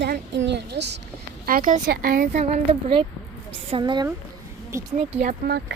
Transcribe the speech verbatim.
iniyoruz. Arkadaşlar aynı zamanda buraya sanırım piknik yapmak